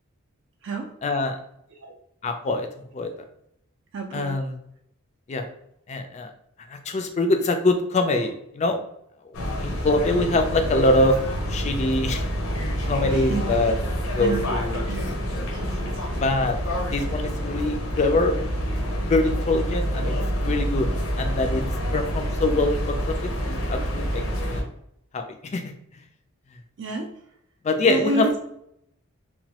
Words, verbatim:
How? Uh, a poet, a poet, A poet. and yeah, and, uh, and actually it's pretty good. It's a good comedy. You know, in Colombia we have like a lot of shitty comedies that go through, but this one is really clever, very intelligent, and it's really good. And that it's performed so well in box office, it actually makes me happy. Yeah. But yeah, What we what have. was